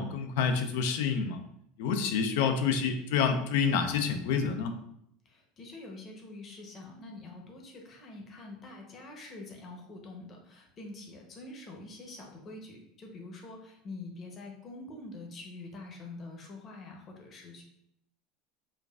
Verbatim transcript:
更快去做适应吗？尤其需要注意注要注意哪些潜规则呢？的确有一些注意事项，那你要多去看一看大家是怎样互动的，并且遵守一些小的规矩。就比如说，你别在公共的区域大声的说话呀，或者是